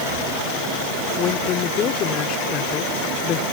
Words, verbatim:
When in the Gilgamesh epic, the